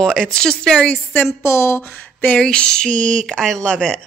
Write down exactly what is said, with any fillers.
It's just very simple, very chic. I love it.